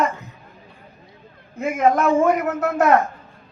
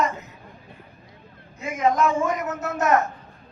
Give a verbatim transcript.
ಈಗ ಎಲ್ಲ ಊರಿಗೆ ಒಂದೊಂದ